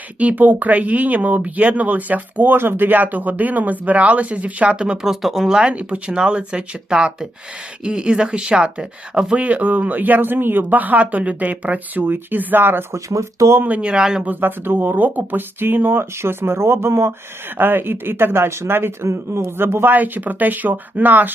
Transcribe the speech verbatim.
І по Україні ми об'єднувалися в кожну, в дев'яту годину ми збиралися з дівчатами просто онлайн і починали це читати і, і захищати. Ви, я розумію, багато людей працюють і зараз, хоч ми втомлені реально, бо з двадцять другого року постійно щось ми робимо і, і так далі. Навіть ну, забуваючи про те, що наш